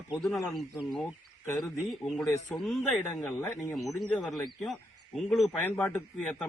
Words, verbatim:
பொதுநலத்தை நோக்கி கருதி உங்களுடைய சொந்த இடங்கள்ல நீங்க முடிஞ்ச வரைக்கும் உங்களுக்கு பயன்பாட்டுக்கு ஏற்ற